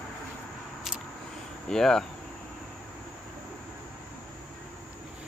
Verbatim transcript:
Yeah.